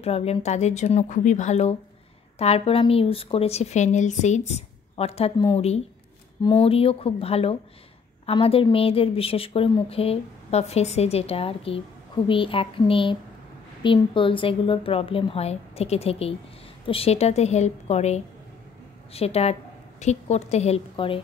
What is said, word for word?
Problem তাদের জন্য খুবই ভালো। তারপর আমি ইউজ করেছি ফেনেল সিডস অর্থাৎ মৌরি। মৌরিও খুব ভালো আমাদের মেয়েদের, বিশেষ করে মুখে বা ফেসে যেটা আর কি খুবই অ্যাকনে, পিম্পলস এগুলোর প্রবলেম হয় থেকে থেকেই, তো সেটাতে হেল্প করে, সেটা ঠিক করতে হেল্প করে।